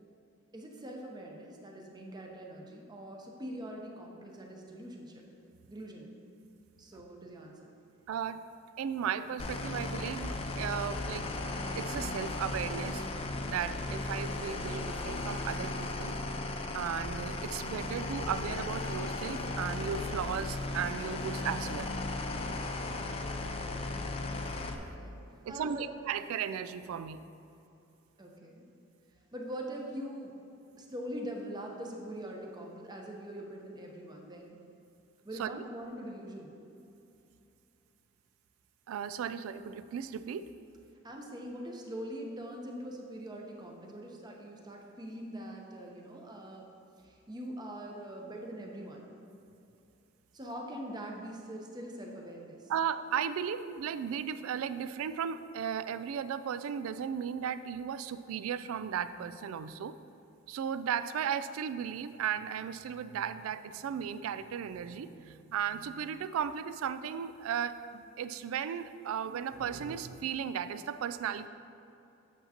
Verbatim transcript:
Is it self-awareness, that is main character energy, or superiority complex, that is delusion? Delusion. So, what is your answer? Uh, in my perspective, I believe uh, like it's a self-awareness that if I feel very different from other people, and it's better to aware about yourself and your flaws and your goods as well. It's a main Uh, character energy for me. okay. But what if you slowly develop the superiority complex as if you're better than everyone? Then will it not Sorry, turn into delusion? uh, sorry, sorry. Could you please repeat? I'm saying, what if slowly it turns into a superiority complex? What if start, you start feeling that uh, you know uh, you are uh, better than everyone? So how can that be still, still self-awareness? Uh, I believe like they dif- uh, like different from uh, every other person doesn't mean that you are superior from that person also. So that's why I still believe and I am still with that that it's a main character energy and superiority complex is something. Uh, it's when uh, when a person is feeling that it's the personality